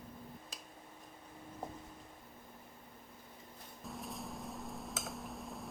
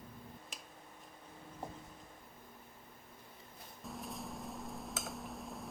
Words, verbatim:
(no speech)